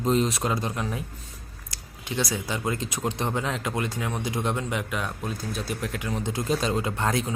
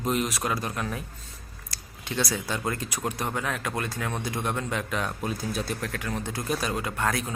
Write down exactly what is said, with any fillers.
বই ইউজ করার দরকার নাই, ঠিক আছে। তারপরে কিচ্ছু করতে হবে না, একটা পলিথিনের মধ্যে ঢুকাবেন বা একটা পলিথিন জাতীয় প্যাকেটের মধ্যে ঢুকে তার ওইটা ভারী কোনো